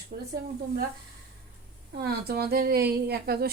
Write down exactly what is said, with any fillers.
করেছে এবং তোমরা তোমাদের এই একাদশ